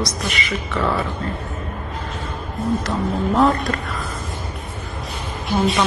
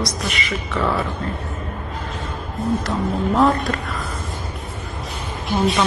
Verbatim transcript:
Просто шикарный. Вон там Монмартр. Вон там